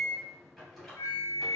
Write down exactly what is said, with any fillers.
(no speech)